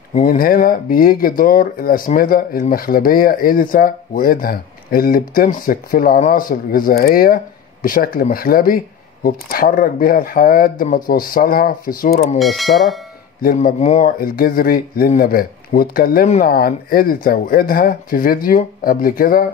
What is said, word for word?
ومن هنا بيجي دور الأسمدة المخلبية إيديتا وإيدها اللي بتمسك في العناصر الغذائية بشكل مخلبي وبتتحرك بها لحد ما توصلها في صورة ميسرة للمجموع الجذري للنبات. واتكلمنا عن إيديتا وإيدها في فيديو قبل كده